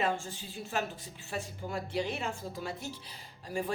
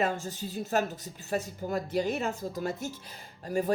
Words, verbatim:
Alors, je suis une femme, donc c'est plus facile pour moi de dire il, hein, c'est automatique. Mais